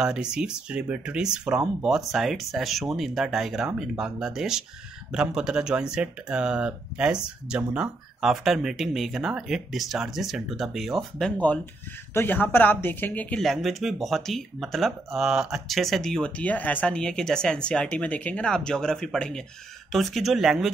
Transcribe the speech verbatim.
uh, receives tributaries from both sides as shown in the diagram. In Bangladesh, Brahmaputra joins it uh, as Jamuna. After meeting Meghna, it discharges into the Bay of Bengal. तो यहाँ पर आप देखेंगे कि language भी बहुत ही मतलब आ, अच्छे से दी होती है. ऐसा नहीं है कि जैसे एनसीईआरटी में देखेंगे ना आप ज्योग्राफी पढ़ेंगे तो उसकी जो लैंग्वेज